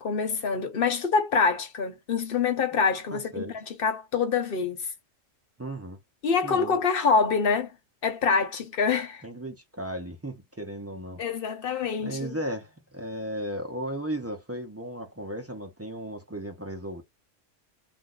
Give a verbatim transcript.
começando. Mas tudo é prática. Instrumento é prática. Você tem que Ok. praticar toda vez. Uhum. E é como Boa. qualquer hobby, né? É prática. Tem que dedicar ali, querendo ou não. Mas Exatamente. é, é... Ô Heloísa, foi bom a conversa, mas eu tenho umas coisinhas para resolver.